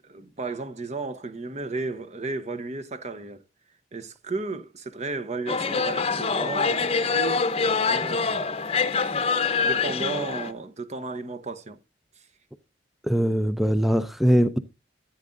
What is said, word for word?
euh, par exemple, disons, entre guillemets, rééva- réévaluer sa carrière. Est-ce que cette pochino de réévaluation paso, vai dépendra, metiéndole voltio a estos, a estos jugadores del Rechu. dépendra de ton alimentation? Euh, bah, la, ré-